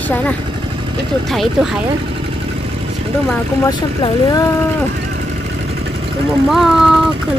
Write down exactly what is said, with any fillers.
Sana itu thai itu hai á chẳng đâu mà cũng mua sắp lại nữa cũng mua mò